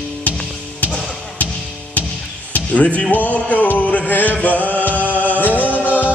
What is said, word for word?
If you want to go to heaven,